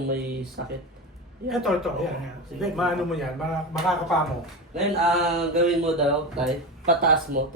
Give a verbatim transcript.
May sakit. Ito, ito. Oh, yan, yan. Sige, maano mo yan, makakapa mo. Ngayon, ang uh, gawin mo daw, tayo, pataas mo.